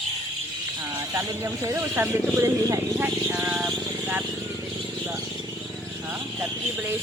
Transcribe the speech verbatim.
uh, sambil minum seruk, sambil tu boleh lihat-lihat uh, penyegar P V T V juga. Ha, tapi boleh